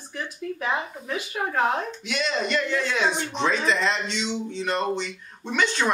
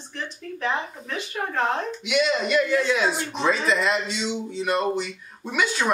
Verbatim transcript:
It's good to be back. I missed y'all guys. Yeah, yeah, yeah, yeah. It's everyone. Great to have you. You know, we, we missed you around.